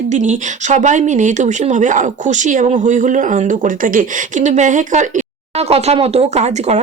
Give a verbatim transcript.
দিনই সবাই মিলে তো ভীষণভাবে খুশি এবং হই হুল্লোড় আনন্দ করে থাকে। কিন্তু মেহেক আর কথা মতো কাজ করা